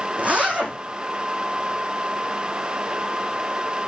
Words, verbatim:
(no speech)